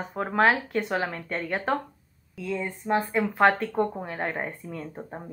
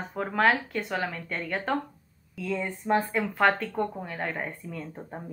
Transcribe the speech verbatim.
formal que solamente arigato. Y es más enfático con el agradecimiento también.